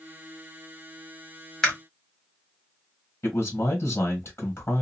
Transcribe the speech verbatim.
It was my design to comprise